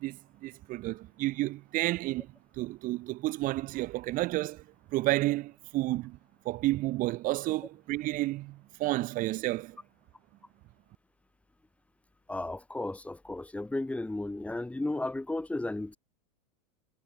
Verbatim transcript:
this this product, you you tend in to, to to put money to your pocket, not just providing food for people, but also bringing in funds for yourself. Uh, of course, of course, you're bringing in money, and you know, agriculture is an